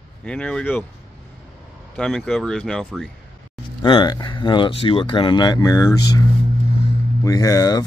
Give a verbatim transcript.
And there we go. Timing cover is now free. Alright, now let's see what kind of nightmares we have.